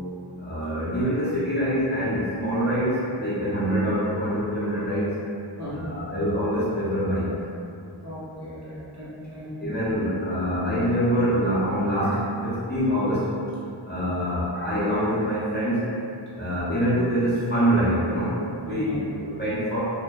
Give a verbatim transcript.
Uh, even the city rides and small rides like the hundred or two hundred kilometer rides, uh-huh. uh, I would always prefer bike. Okay, right, right, right. Even uh, I remember la- on last fifteenth August, uh, I along with my friends, uh, even took a just fun ride. You know, we went for